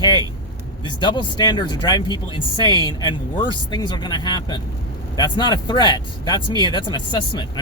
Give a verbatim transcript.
hey, these double standards are driving people insane and worse things are going to happen. That's not a threat. That's me. That's an assessment.